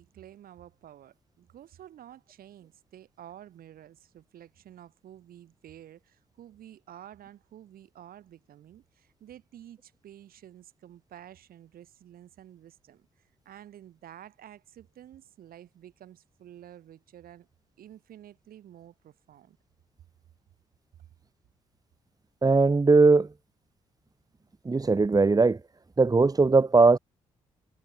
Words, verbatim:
Claim our power. Ghosts are not chains, they are mirrors, reflection of who we were, who we are, and who we are becoming. They teach patience, compassion, resilience, and wisdom. And in that acceptance, life becomes fuller, richer, and infinitely more profound. And uh, you said it very right. The ghost of the past